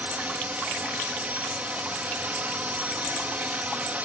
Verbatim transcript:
(no speech)